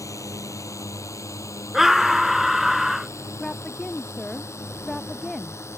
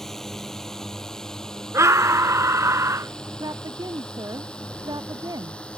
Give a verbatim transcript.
Trap again, sir. Trap again.